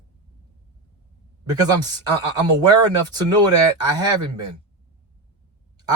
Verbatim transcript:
Because I'm I'm aware enough to know that I haven't been.